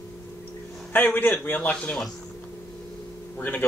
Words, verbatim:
Hey, we did. We unlocked a new one. We're gonna go